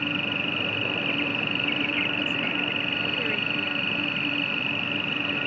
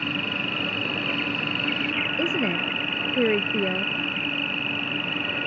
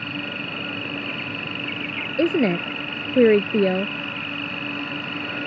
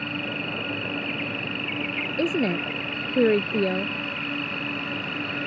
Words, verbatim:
"Isn't it?" queried Theo.